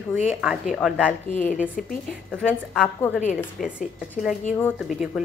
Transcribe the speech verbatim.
हुए आटे और दाल की ये रेसिपी। तो फ्रेंड्स, आपको अगर ये रेसिपी अच्छी लगी हो तो वीडियो को